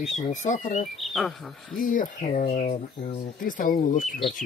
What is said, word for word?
лишнего сахара, ага. и э, три столовые ложки горчицы.